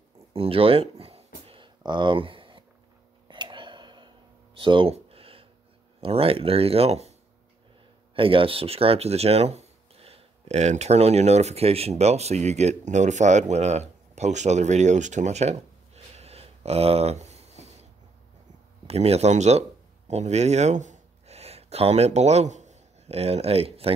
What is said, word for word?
enjoy it. Um, so, all right, there you go. Hey guys, subscribe to the channel and turn on your notification bell so you get notified when I post other videos to my channel. Uh, give me a thumbs up on the video, comment below, and hey, thanks.